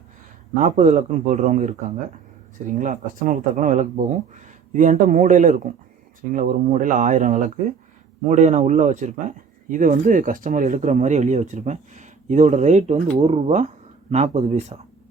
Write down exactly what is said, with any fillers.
நாற்பது லக்குன்னு போடுறவங்க இருக்காங்க சரிங்களா. கஸ்டமருக்கு தக்கலாம் விளக்கு போகும். இது என்கிட்ட மூடையில் இருக்கும் சரிங்களா. ஒரு மூடையில் ஆயிரம் விளக்கு, மூடையை நான் உள்ளே வச்சுருப்பேன். இதை வந்து கஸ்டமர் எடுக்கிற மாதிரி வெளியே வச்சுருப்பேன். இதோட ரேட் வந்து ஒரு ரூபா நாற்பது பைசா